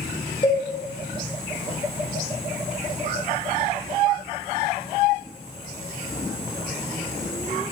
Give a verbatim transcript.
(no speech)